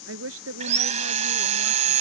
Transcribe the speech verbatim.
I wish that we might have you in Washington.